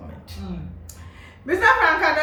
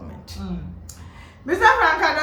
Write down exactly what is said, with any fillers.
Mister Frank